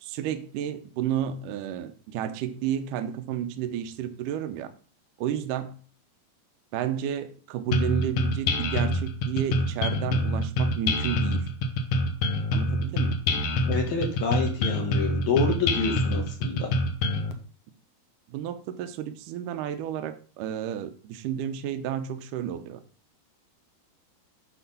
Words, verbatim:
sürekli bunu e, gerçekliği kendi kafamın içinde değiştirip duruyorum ya. O yüzden bence kabullenilebilecek bir gerçekliğe içeriden ulaşmak mümkün değil. Anlatabildim mi? Evet evet gayet iyi anlıyorum. Doğru da diyorsun aslında. Bu noktada solipsizmden ayrı olarak e, düşündüğüm şey daha çok şöyle oluyor.